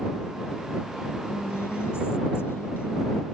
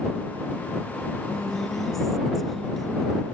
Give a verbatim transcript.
Let us examine